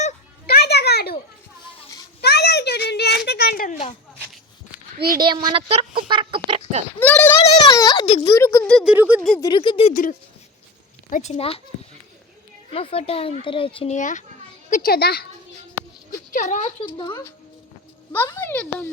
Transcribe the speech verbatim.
కాజగాడు కాజాకి చూడండి ఎంత కంటుందో వీడియో మన తురక్కు పరక్కు పిరక్కు దురుగుద్దు దురుగుద్దు దురుగుద్దు దురు వచ్చిందా మా ఫోటో అంతా వచ్చినాయా కూర్చోదా కూర్చోరా చూద్దాం బొమ్మలు చూద్దాం